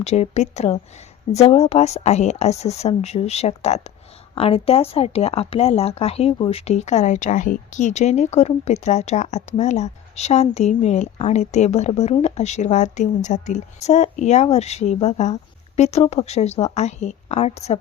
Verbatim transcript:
जे पितृ जवळपास आहे असं समजू शकतात आणि त्यासाठी आपल्याला काही गोष्टी करायच्या आहे की जेणेकरून पितराच्या आत्म्याला शांती मिळेल आणि ते भरभरून आशीर्वाद देऊन जातील. यावर्षी बघा पितृपक्ष जो आहे आठ